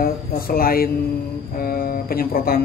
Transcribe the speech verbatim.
Selain uh, penyemprotan